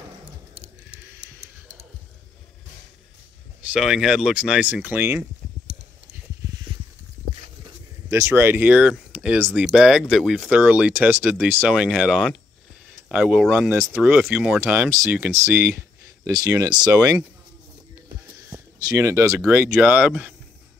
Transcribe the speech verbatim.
Sewing head looks nice and clean. This right here is the bag that we've thoroughly tested the sewing head on. I will run this through a few more times so you can see this unit sewing. This unit does a great job.